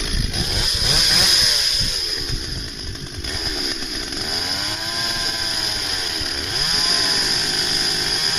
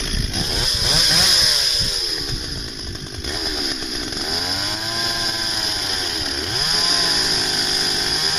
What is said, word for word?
(no speech)